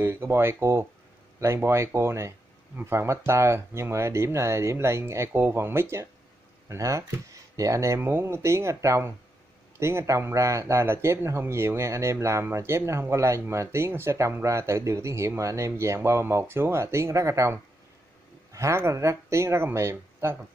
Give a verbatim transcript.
từ cái bo eco lên bo eco này, phần master, nhưng mà điểm này điểm lên eco phần mic á, mình hát. Thì anh em muốn tiếng ở trong, tiếng ở trong ra, đây là chép nó không nhiều nha, anh em làm mà chép nó không có lên mà tiếng sẽ trong ra tự đường tín hiệu, mà anh em dàn bo một xuống à, tiếng rất là trong, hát rất tiếng rất là mềm, rất